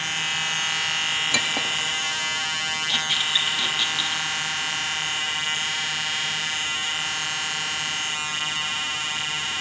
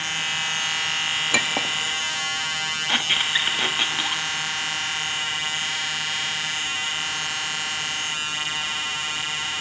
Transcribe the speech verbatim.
(no speech)